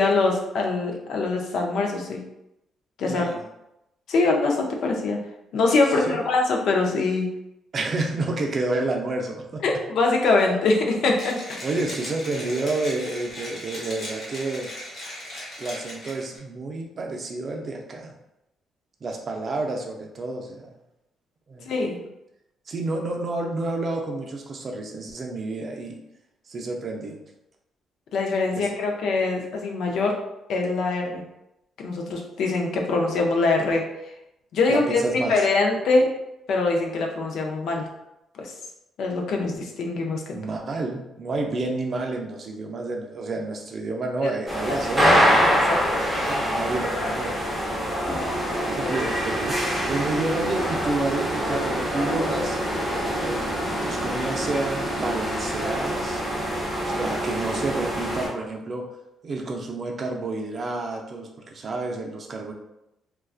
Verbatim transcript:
a los al a los almuerzos, sí. Ya sea Claro. sí, es bastante parecida. No Sí, siempre es sí. garbanzo, pero sí. Lo que quedó del almuerzo. Básicamente. Oye, estoy sorprendido de de de de de verdad que tu acento es muy parecido al de acá. Las palabras, sobre todo, o sea, eh, Sí. sí, no no no no he hablado con muchos costarricenses en mi vida y estoy sorprendido. La diferencia Es creo que es así mayor es la R, que nosotros dicen que pronunciamos la R. Yo la digo que es piensas más. diferente, pero dicen que la pronunciamos mal. Pues es lo que nos distingue más que todo. Mal, no hay bien ni mal en los idiomas de o sea, en nuestro idioma no, hay hay acento, hay acento. Nadie nadie nadie eh, oye, oye, ¿y tu vari y cuando tú logras que tus comidas sean balanceadas? O sea, que no se repita, por ejemplo, el consumo de carbohidratos, porque, ¿sabes? En los carbo